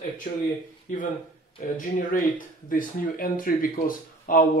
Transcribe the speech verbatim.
actually even uh, generate this new entry, because our